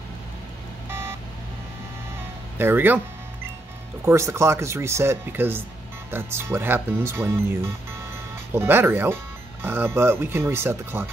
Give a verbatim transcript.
There we go. Of course the clock is reset because that's what happens when you pull the battery out, uh, but we can reset the clock